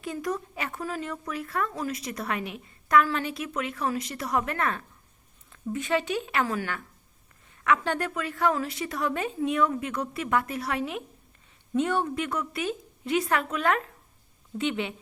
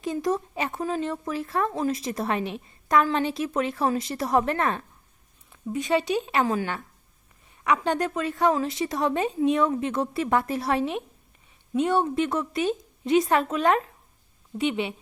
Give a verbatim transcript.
কিন্তু এখনো নিয়োগ পরীক্ষা অনুষ্ঠিত হয়নি, তার মানে কি পরীক্ষা অনুষ্ঠিত হবে না? বিষয়টি এমন না। আপনাদের পরীক্ষা অনুষ্ঠিত হবে, নিয়োগ বিজ্ঞপ্তি বাতিল হয়নি। নিয়োগ বিজ্ঞপ্তি রিসার্কুলার দিবে,